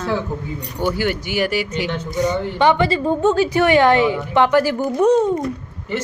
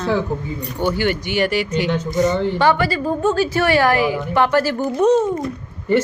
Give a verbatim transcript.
ਉਹੀ ਵੱਜੀ ਆ ਤੇ ਇੱਥੇ ਪਾਪਾ ਦੇ ਬੂਬੂ ਕਿੱਥੇ ਹੋਇਆ ਏ ਪਾਪਾ ਦੇ ਬੂਬੂ